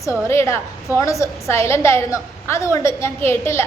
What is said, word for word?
സോറിയടാ, phone silent ആയിരുന്നു, അതുകൊണ്ട് ഞാൻ കേട്ടില്ല.